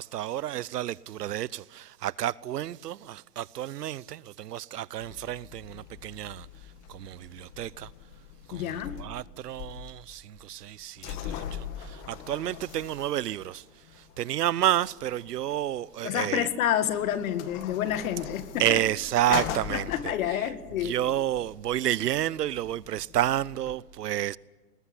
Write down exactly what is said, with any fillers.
hasta ahora es la lectura. De hecho, acá cuento a- actualmente, lo tengo as- acá enfrente en una pequeña como biblioteca, con Ya. cuatro, cinco, seis, siete, ocho. Actualmente tengo nueve libros. Tenía más, pero yo... Los has eh, prestado seguramente, de buena gente. eh, exactamente. Ya ves, sí. Yo voy leyendo y lo voy prestando, pues